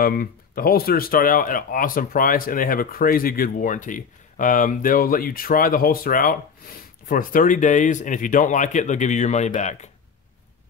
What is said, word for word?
Um, the holsters start out at an awesome price, and they have a crazy good warranty. Um, they'll let you try the holster out for thirty days, and if you don't like it, they'll give you your money back.